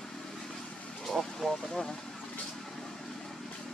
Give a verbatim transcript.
Off walk it on.